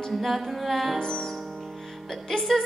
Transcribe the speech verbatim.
to nothing less. But this is